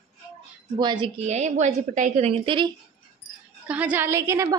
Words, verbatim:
बुआ जी की है ये, बुआ जी पिटाई करेंगे तेरी। कहाँ जा लेके ना